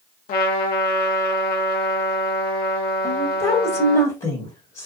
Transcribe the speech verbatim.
That was nothing.